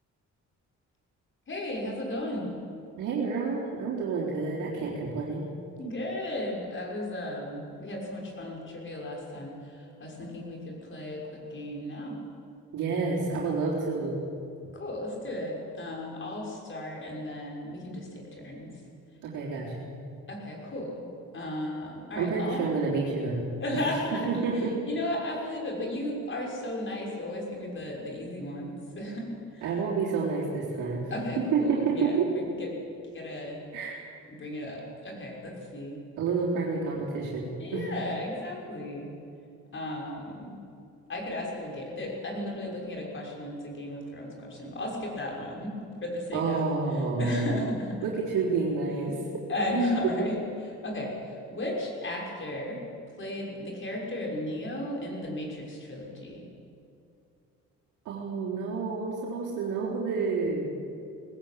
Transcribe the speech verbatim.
Hey, how's it going? Hey girl, I'm doing good. I can't complain. Good. I was um we had so much fun with trivia last time. I was thinking we could play a quick game now. Yes, I would love to. Cool, let's do it. Um I'll start and then we can just take turns. Okay, got you. Okay, cool. Um all I'm right, pretty sure I'm I'll gonna beat you You know what? I believe it, but you are so nice. You always give me the the easy ones. though. I won't be so nice this time. Okay, cool. Yeah, we get you gotta bring it up. Okay, let's see. A little friendly competition. Yeah, exactly. Um, I could ask you a game. th- I'm literally looking at a question and it's a Game of Thrones question, but I'll skip that one for the sake of. Oh, look at you being nice. I know, right? Okay. Which actor played the character of Neo in the Matrix trilogy? Oh no, I'm supposed to know this.